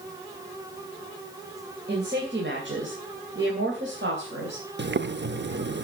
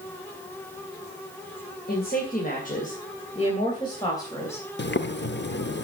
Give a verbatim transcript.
In safety matches, the amorphous phosphorus